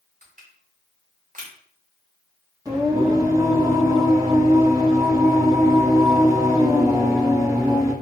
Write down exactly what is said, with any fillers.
(no speech)